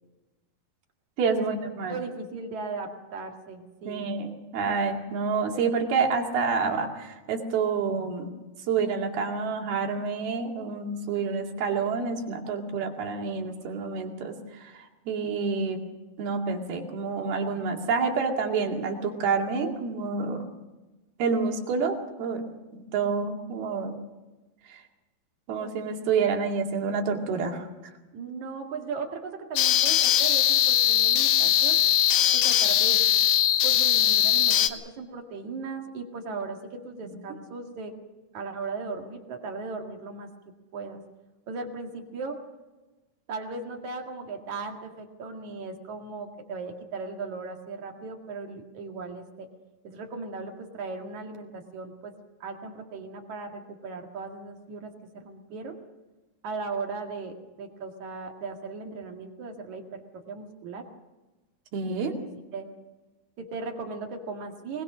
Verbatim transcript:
Sí, es muy Es un poco normal. difícil de adaptarse, sí. Sí, ay, no, sí, porque hasta esto, subir a la cama, bajarme, um, subir un escalón es una tortura para mí en estos momentos. Y no pensé como algún masaje, pero también al tocarme como el músculo, uh, todo como, como si me estuvieran ahí haciendo una tortura. No, pues yo otra cosa que también puedes hacer es en cuestión de alimentación, pues tratar de consumir alimentos altos en proteínas y pues ahora sí que tus descansos de a la hora de dormir, tratar de dormir lo más que puedas. O sea, al principio tal vez no te haga como que tanto efecto ni es como que te vaya a quitar el dolor así de rápido, pero igual este es recomendable pues traer una alimentación pues alta en proteína para recuperar todas esas fibras que se rompieron a la hora de, de causar, de hacer el entrenamiento, de hacer la hipertrofia muscular. Sí. Entonces, sí te, sí te recomiendo que comas bien